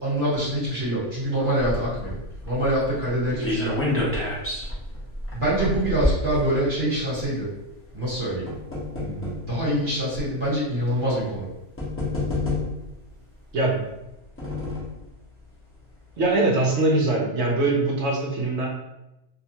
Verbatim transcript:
Anılar dışında hiçbir şey yok. Çünkü normal hayata akmıyor. Normal hayatta kaydedilen hiçbir şey yok. Window tabs. Bence bu birazcık daha böyle şey işlenseydi, nasıl söyleyeyim, daha iyi işlenseydi bence inanılmaz bir konu. Ya, ya evet aslında güzel. Yani böyle bu tarzda filmler